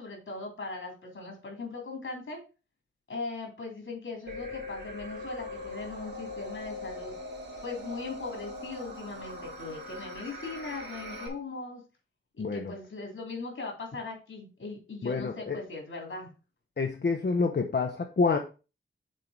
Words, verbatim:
sobre todo para las personas, por ejemplo, con cáncer, eh, pues dicen que eso es lo que pasa en Venezuela, que tienen un sistema de salud pues muy empobrecido últimamente, que, que no hay medicinas, no hay insumos y que Bueno, pues es lo mismo que va a pasar aquí y, y yo no bueno, sé pues eh, si es verdad. es que eso es lo que pasa cuando